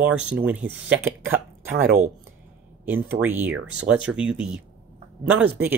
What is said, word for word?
Larson win his second Cup title in three years. So let's review the not as big a